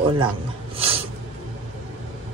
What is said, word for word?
O lang.